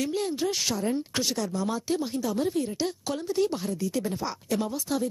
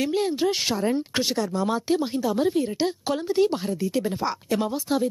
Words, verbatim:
විමලේන්ද්‍ර ශරණ් කෘෂිකර්ම අමාත්‍ය මහින්ද අමරවීරට කොළඹදී බහර දී තිබෙනවා. එම අවස්ථාවේ